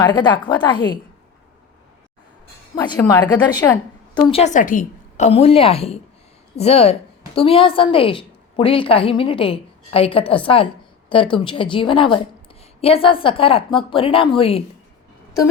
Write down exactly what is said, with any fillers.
मार्ग दाखवत आहे. माझे मार्गदर्शन तुमच्यासाठी अमूल्य आहे. जर तुम्ही हा संदेश पुढील काही मिनिटे ऐकत असाल तर तुमच्या जीवनावर याचा सकारात्मक परिणाम होईल.